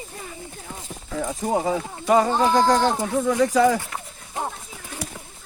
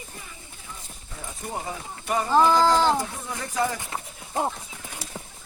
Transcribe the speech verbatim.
哎呀，听我看，看看看看看看，看这这那啥。